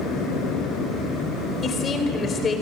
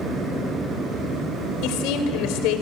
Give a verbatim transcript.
He seemed in a state